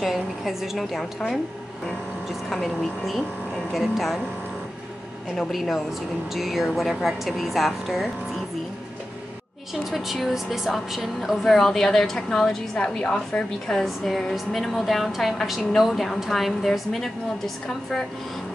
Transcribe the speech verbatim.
because there's no downtime. You just come in weekly and get it done, and nobody knows. You can do your whatever activities after. It's easy. Patients would choose this option over all the other technologies that we offer because there's minimal downtime, actually no downtime, there's minimal discomfort,